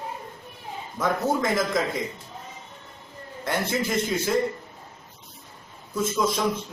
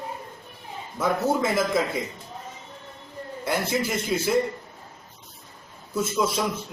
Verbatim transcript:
भरपूर मेहनत करके एंशिएंट हिस्ट्री से कुछ क्वेश्चन